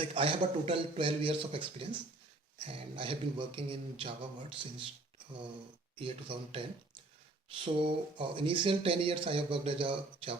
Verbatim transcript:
Like I have a total twelve years of experience, and I have been working in Java World since uh, year two thousand ten. So uh, initial ten years I have worked as a Java